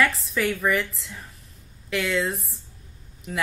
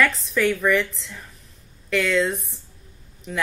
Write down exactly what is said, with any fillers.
Next favorite is